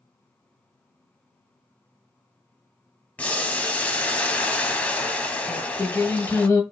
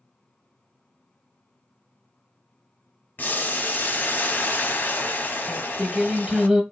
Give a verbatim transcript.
Beginning to